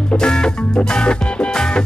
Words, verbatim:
(no speech)